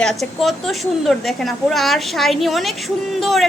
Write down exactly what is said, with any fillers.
আচ্ছা কত সুন্দর দেখেন আপুরা, আর শাইনি অনেক সুন্দর